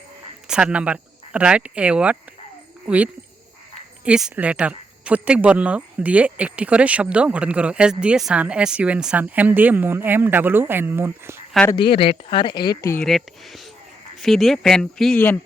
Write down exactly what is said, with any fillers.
চার number, write a word with each letter. প্রত্যেক বর্ণ দিয়ে একটি করে শব্দ গঠন করো। এস দিয়ে সান, এস ইউ এন সান। এম দিয়ে moon, M W N moon. আর দিয়ে রেড, আর এ টি রেড। পি দিয়ে পেন, পি এন